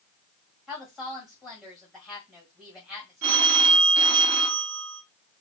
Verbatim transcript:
How the solemn splendors of the half-notes weave an atmosphere.